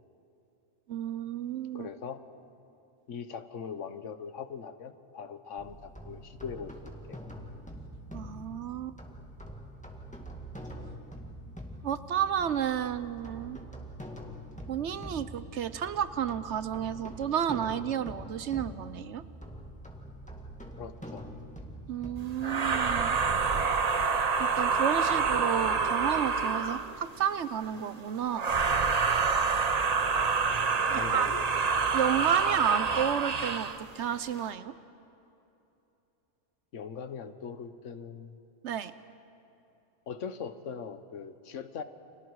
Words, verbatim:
음. 그래서 이 작품을 완결을 하고 나면 바로 다음 작품을 시도해 볼 수 있게. 아. 그렇다면은 본인이 그렇게 창작하는 과정에서 또 다른 아이디어를 얻으시는 거네요? 그렇죠. 음. 약간 그런 식으로 경험을 통해서 확장해 가는 거구나. 영감이 안 떠오를 때는 어떻게 하시나요? 영감이 안 떠오를 때는 네. 어쩔 수 없어요. 그 쥐어짜